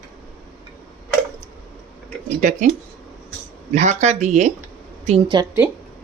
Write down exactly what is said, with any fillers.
এটাকে ঢাকা দিয়ে তিন চারটে